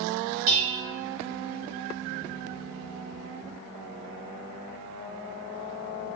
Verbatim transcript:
(no speech)